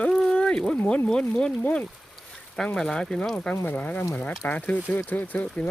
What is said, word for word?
เอ้ยม้วนม้วนม้วนม้วนม้วนตั้งมาหลายพี่น้องตั้งมาหลายตั้งมาหลายปลาถือถือถือถือพี่น้อง